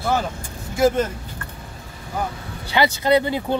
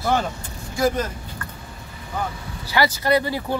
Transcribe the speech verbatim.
هلا جبري هلا شحال تقريبا يكون